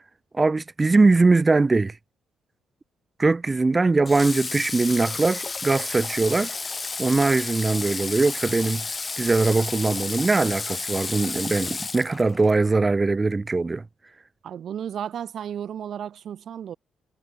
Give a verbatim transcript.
Abi işte bizim yüzümüzden değil. Gökyüzünden yabancı dış minnaklar gaz saçıyorlar. Onlar yüzünden böyle oluyor. Yoksa benim dizel araba kullanmamın ne alakası var? Bunun, ben ne kadar doğaya zarar verebilirim ki oluyor. Ay bunun zaten sen yorum olarak sunsan da